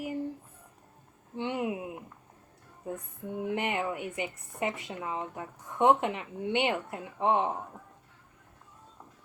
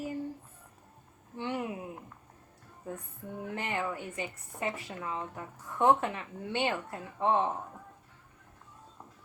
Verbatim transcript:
Mmm, the smell is exceptional, the coconut milk and all.